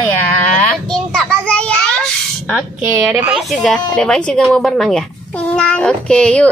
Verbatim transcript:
Ya. Cinta Pak Zaya. Oke, ada Pais juga. Ada Pais juga mau berenang ya? Oke, yuk.